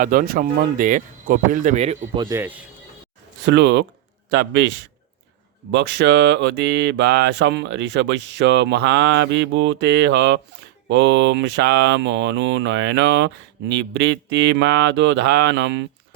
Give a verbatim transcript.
সাধন সম্বন্ধে কপিলদেবের উপদেশ। শ্লোক ছাব্বিশ। বক্ষ অধিবাসম ঋষবৈশ্য মহাবিভূতেহ ওম শামনুনয়ন নিবৃত্তিমাদধানম